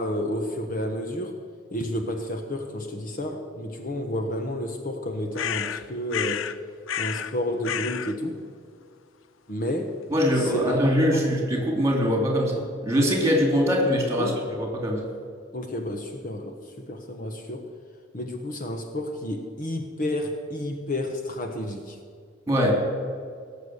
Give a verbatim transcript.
euh, au fur et à mesure. Et je veux pas te faire peur quand je te dis ça, mais tu vois, on voit vraiment le sport comme étant un petit peu euh, un sport de élite et tout. Mais Moi, je le c'est vois. Attends, je, je, je vraiment. te coupe, moi, je le vois pas comme ça. Je sais qu'il y a du contact, mais je te rassure, je le vois pas comme ça. Ok, bah super alors, super, ça me rassure. Mais du coup, c'est un sport qui est hyper, hyper stratégique. Ouais.